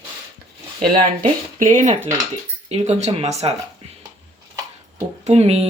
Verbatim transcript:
ఎలా అంటే ప్లేన్ అట్లయితే ఇవి కొంచెం మసాలా. ఉప్పు మీ